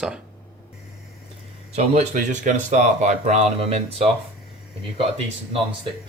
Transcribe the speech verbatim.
So I'm literally just going to start by browning my mince off. If you've got a decent non-stick